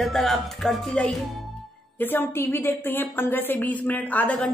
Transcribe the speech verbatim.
तक आप करती जाइए। जैसे हम टीवी देखते हैं पंद्रह से बीस मिनट, आधा घंटा